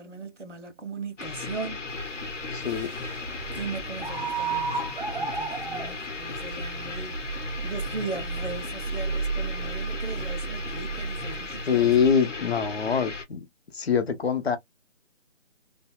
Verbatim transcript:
en el tema de la comunicación. Sí. Y me comenzó a gustar mucho. Yo estudié redes sociales con el medio que veía eso de Twitter y Facebook. Sí, no, si yo te conta,